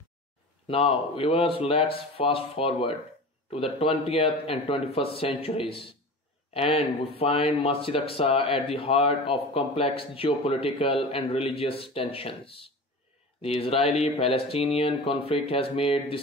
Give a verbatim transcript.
Now, viewers, let's fast forward to the twentieth and twenty-first centuries, and we find Masjid Aqsa at the heart of complex geopolitical and religious tensions. The Israeli-Palestinian conflict has made this